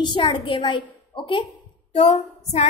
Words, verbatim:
વિશાળ કહેવાય. ઓકે, તો